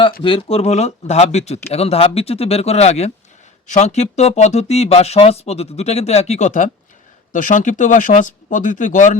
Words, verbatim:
বের করব হলো ধাপ বিচ্যুতি। এখন ধাপ বিচ্যুতি বের করার আগে সংক্ষিপ্ত পদ্ধতি বা সহজ পদ্ধতি দুটো কিন্তু একই কথা। তো সংক্ষিপ্ত বা সহজ পদ্ধতিতে গড়